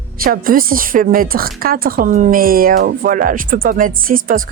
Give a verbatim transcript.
J'abuse si je vais mettre quatre, mais euh, voilà, je peux pas mettre six parce que